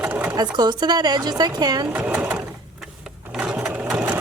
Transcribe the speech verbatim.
as close to that edge as I can.